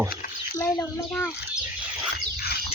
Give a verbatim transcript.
ไม่ลงไม่ได้